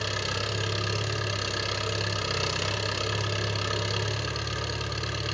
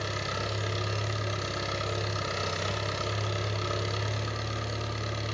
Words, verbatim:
(no speech)